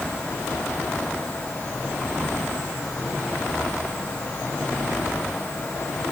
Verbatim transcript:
(no speech)